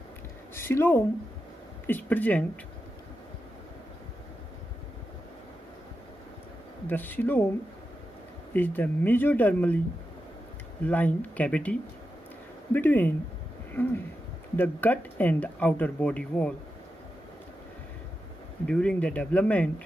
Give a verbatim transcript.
Siloam is present. The siloam is the mesodermally line cavity between the gut and the outer body wall. During the development,